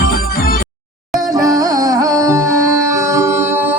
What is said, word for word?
(no speech)